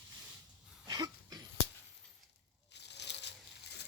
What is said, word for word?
(no speech)